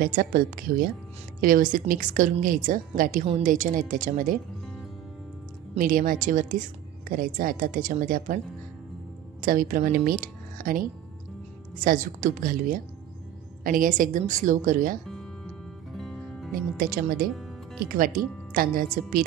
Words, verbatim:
याचा पल्प घेऊया. हे व्यवस्थित मिक्स करून घ्यायचं, गाठी होऊन द्यायच्या नाहीत त्याच्यामध्ये. मीडियम आचेवरतीच करायचं. आता त्याच्यामध्ये आपण चवीप्रमाणे मीठ आणि साजूक तूप घालूया आणि गॅस एकदम स्लो करूया. आणि मग त्याच्यामध्ये एक वाटी तांदळाचं पीठ